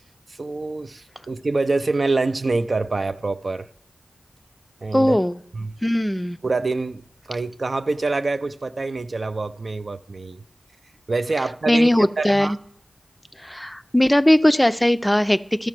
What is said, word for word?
सो उसकी वजह से मैं लंच नहीं कर पाया प्रॉपर। एंड ओह। हम्म। पूरा दिन कहीं कहाँ पे चला गया कुछ पता ही नहीं चला, वर्क में ही वर्क में ही। वैसे आपका नहीं दिन नहीं कैसा होता रहा? है। मेरा भी कुछ ऐसा ही था, हेक्टिक